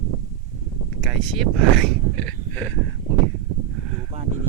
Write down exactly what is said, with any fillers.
ไก่ชิบหายดูบ้านดี